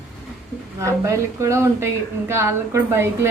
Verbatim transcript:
అబ్బాయిలకు కూడా ఉంటాయి, ఇంకా వాళ్ళకి కూడా బైక్లు